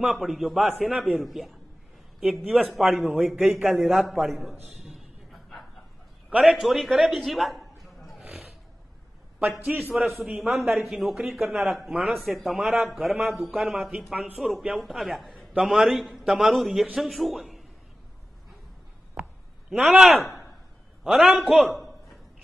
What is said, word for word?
માં પડી ગયો બા શેના બે રૂપિયા એક દિવસ પાડીનો હોય ગઈકાલે રાત પાડીનો કરે ચોરી કરે બીજી વાર પચીસ વર્ષ સુધી ઈમાનદારીથી નોકરી કરનારા માણસે તમારા ઘરમાં દુકાનમાંથી પાંચસો રૂપિયા ઉઠાવ્યા તમારી તમારું રિએક્શન શું હોય? ના ના હરામખોર